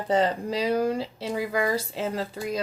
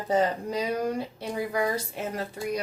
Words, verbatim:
The Moon in reverse and the Three of